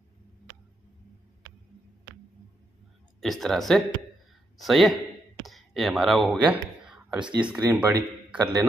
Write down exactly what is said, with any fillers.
इस तरह से। सही है, ये हमारा वो हो गया। अब इसकी स्क्रीन बड़ी कर लेना।